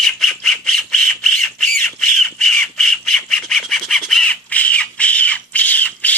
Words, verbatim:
(no speech)